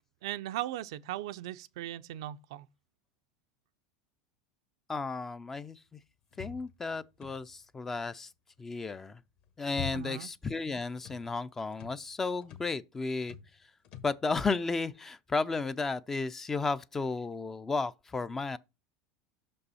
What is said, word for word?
And how was it? How was the experience in Hong Kong? Um, I th- think that was last year, and the Mm-hmm. experience in Hong Kong was so great. We, but the only problem with that is you have to walk for miles.